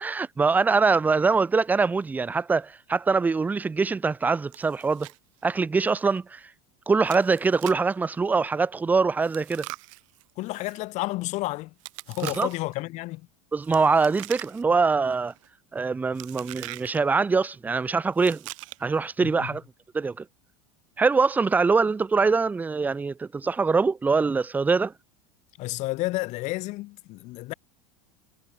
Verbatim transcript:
ما انا انا ما- زي ما قلت لك انا مودي يعني. حتى حتى انا بيقولوا لي في الجيش انت هتتعذب بسبب الحوار ده. اكل الجيش اصلا كله حاجات زي كده، كله حاجات مسلوقه وحاجات خضار وحاجات زي كده. كله حاجات لا تتعامل بسرعه دي. هو فاضي بالظبط. هو كمان يعني. بس ما هو دي الفكره اللي هو آه، ما ما مش هيبقى عندي اصلا يعني، مش عارف اكل ايه. هروح اشتري بقى حاجات من الكافيتيريا وكده. حلو اصلا بتاع اللي هو اللي انت بتقول عليه ده، إن- يعني ت- تنصحني اجربه اللي هو الصياديه ده. الصياديه ده لازم.